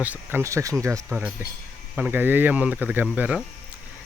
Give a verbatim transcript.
Construction చేస్తున్నారండి. మనకి IIM ఉంది కదా గంభీర,